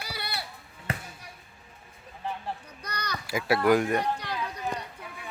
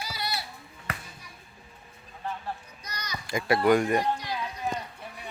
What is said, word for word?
একটা গোল দিয়ে